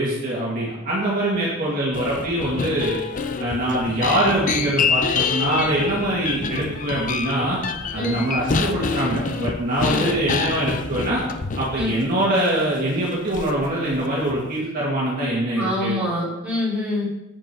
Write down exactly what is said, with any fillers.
Best அப்படின்னு. அந்த மாரி மேற்கோள்கள் வரப்பயும் வந்து அ நான் அது யாரு அப்படிங்கிறத பார்த்து நான் அத என்ன மாரி எடுத்துக்குவேன் அப்படின்னா, அது நம்மள அசிங்கப்படுத்துறாங்க. பட் நான் வந்து என்னவா எடுத்துக்குவேன்னா, அப்ப என்னோட என்னைய பத்தி உன்னோட மனதில இந்த மாரி ஒரு கீழ்த்தரமானதா என்ன இருக்கு? ஆமா. ம்ஹ்ம்.